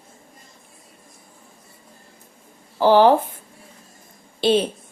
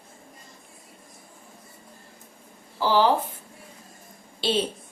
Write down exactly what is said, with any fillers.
of A.